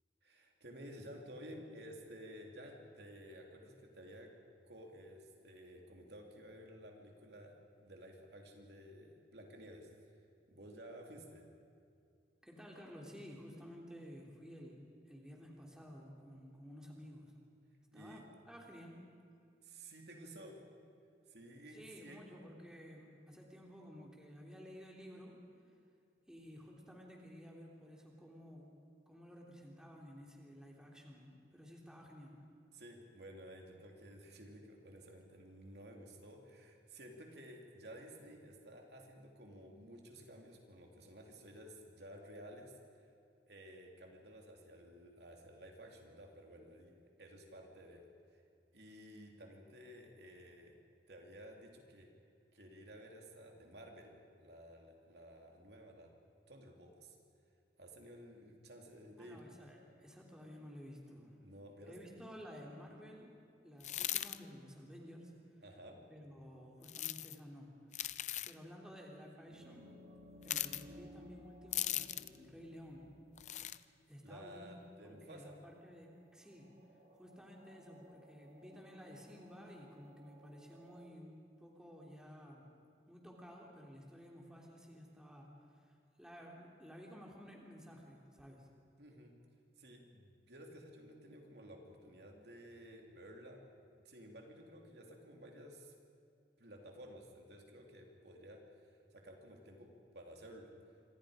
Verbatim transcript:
¿Qué me dices, Sharon? ¿Todo bien? Este, ya te acuerdas que te había co- este, comentado que iba a ver la película de live action de Blancanieves. ¿Vos ya fuiste? ¿Qué tal, Carlos? Sí, justamente fui el, el viernes pasado con, con unos amigos. Estaba, Y estaba genial. sí te gustó. Sí, Sí, mucho, sí. porque hace tiempo como que había leído el libro y justamente quería ver por eso cómo, cómo lo representaban en ese live action, ¿no? Pero sí estaba genial. Sí, bueno, eh, yo tengo que decirle que honestamente no me gustó. Siento que ya Disney está haciendo como muchos cambios con lo que son las historias ya reales, eh, cambiándolas hacia el, hacia el live action, ¿verdad? Pero bueno, ahí- eso es parte de... Y también te, eh, te había dicho que quería ir a ver esta de Marvel, la, la, la nueva, la Thunderbolts. ¿Has tenido el chance de, de Ah, no, ir? esa, esa todavía no la he visto. No, He vieras visto que... la de Marvel, las últimas de los Avengers, Ajá. pero justamente esa no. Pero hablando de live action, eh, vi también último la del Rey León. Estaba La buenísima de porque Mufasa. aparte de, sí, justamente eso, porque vi también la de Simba y como que me pareció muy, un poco ya, muy tocado, pero la historia de Mufasa sí estaba, la, la vi con mejor me- mensaje, ¿sabes? Ujú. Sí, vieras que esa yo no he tenido como la oportunidad de verla. Sin embargo, yo creo que ya está como en varias plataformas, entonces creo que podría sacar como el tiempo para hacerlo.